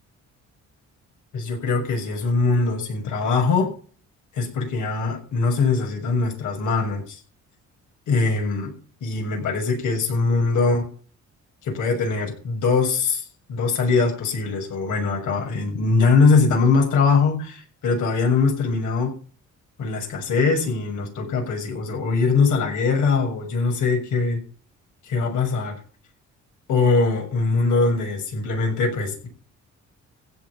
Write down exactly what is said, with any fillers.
Pues yo creo que si es un mundo sin trabajo, es porque ya no se necesitan nuestras manos. Em, y me parece que es un mundo que puede tener dos, dos salidas posibles. O bueno, acaba- eh, ya no necesitamos más trabajo, pero todavía no hemos terminado con la escasez y nos toca pues o, sea, o irnos a la guerra o yo no sé qué, qué va a pasar. O un mundo donde simplemente pues